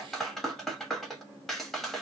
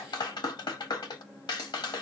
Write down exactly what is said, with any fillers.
(no speech)